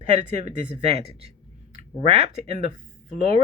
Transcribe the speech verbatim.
competitive disadvantage. Wrapped in the Florida